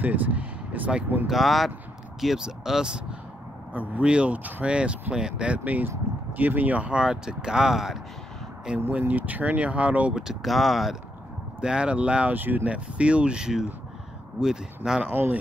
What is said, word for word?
this. It's like when God gives us a real transplant, that means giving your heart to God. And when you turn your heart over to God, that allows you and that fills you with not only